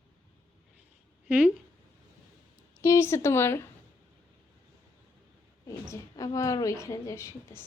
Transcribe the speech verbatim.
হুম কি হয়েছে তোমার? এই যে আবার ওইখানে যা শীত আছে।